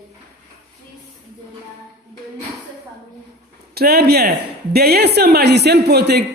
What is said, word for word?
Très bien. Derrière ce magicien protecteur,